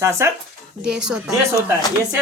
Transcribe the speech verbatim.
शासक देश होता देश होता है। ऐसे